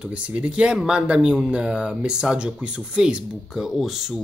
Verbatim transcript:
che si vede chi è, mandami un uh, messaggio qui su Facebook o su